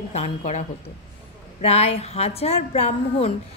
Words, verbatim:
দান করা হতো। প্রায় হাজার ব্রাহ্মণ